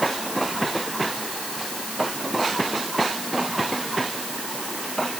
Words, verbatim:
(no speech)